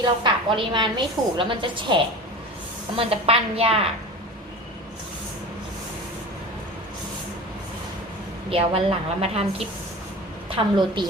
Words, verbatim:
เรากะปริมาณไม่ถูกแล้วมันจะแฉะแล้วมันจะปั้นยากเดี๋ยววันหลังเรามาทำคลิปทำโรตี